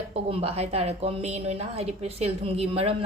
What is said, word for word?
ꯄꯒꯨꯝꯕ ꯍꯥꯏꯇꯥꯔꯦꯀꯣ ꯃꯦꯟ ꯑꯣꯏꯅ ꯍꯥꯏꯗꯤ ꯁꯦꯜ ꯊꯨꯝꯒꯤ ꯃꯔꯝ